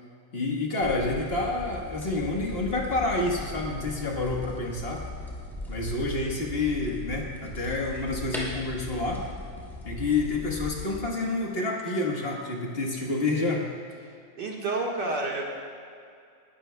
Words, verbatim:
E, e cara, a gente tá, assim, onde, onde vai parar isso, sabe? Não sei se você já parou pra pensar, mas hoje aí você vê, né, até uma das coisas que a gente conversou lá, é que tem pessoas que estão fazendo terapia no chat G P T, você chegou a ver já? Então, cara,